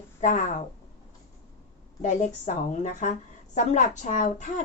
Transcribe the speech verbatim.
เก้าได้เลขสองนะคะสำหรับชาวธาตุ